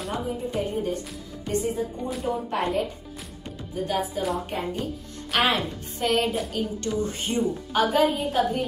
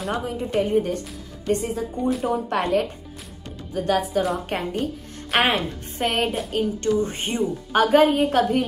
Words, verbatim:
I'm not going to tell you this. This is the Cool Tone palette. That's the Rock Candy. And Fade into Hue. अगर ये कभी